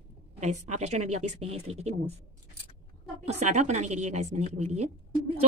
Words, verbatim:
Guys आप restaurant में भी आप देख सकते हैं इस तरीके के मोमोज। और सादा बनाने के लिए गाइस मैंने वो लिए। सो